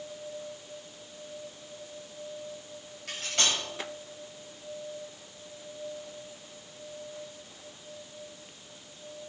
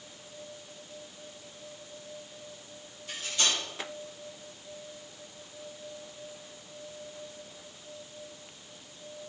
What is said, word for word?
(no speech)